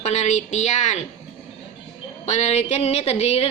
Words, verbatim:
penelitian. Penelitian ini terdiri